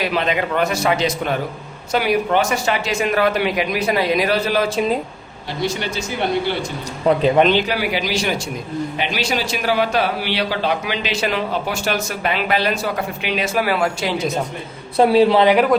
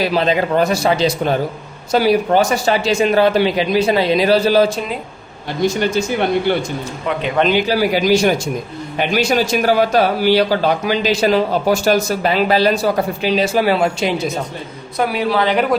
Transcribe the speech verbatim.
మా దగ్గర process start చేసుకున్నారు. సో మీరు ప్రాసెస్ స్టార్ట్ చేసిన తర్వాత మీకు అడ్మిషన్ ఎన్ని రోజుల్లో వచ్చింది? అడ్మిషన్ వచ్చేసి వన్ వీక్లో వచ్చింది. ఓకే, వన్ వీక్లో మీకు అడ్మిషన్ వచ్చింది. అడ్మిషన్ వచ్చిన తర్వాత మీ యొక్క డాక్యుమెంటేషన్, అపోస్టల్స్, బ్యాంక్ బ్యాలెన్స్ ఒక ఫిఫ్టీన్ డేస్లో మేము వర్క్ చేయించేసాం. సో మీరు మా దగ్గరకు